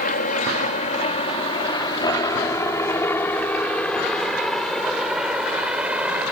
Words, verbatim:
(no speech)